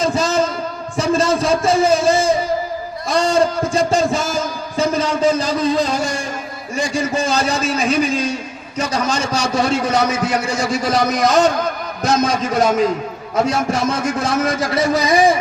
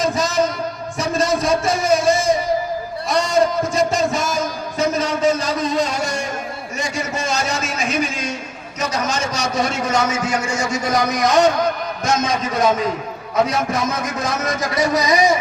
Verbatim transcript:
साल संविधान सौंपते हुए और पचहत्तर साल संविधान को लागू हुए हो गए, लेकिन वो आजादी नहीं मिली क्योंकि हमारे पास दोहरी गुलामी थी, अंग्रेजों की गुलामी और ब्राह्मणों की गुलामी। अभी हम ब्राह्मणों की गुलामी में जकड़े हुए हैं।